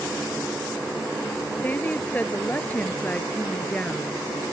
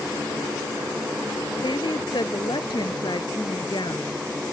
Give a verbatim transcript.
Please hit the left hand side T V down.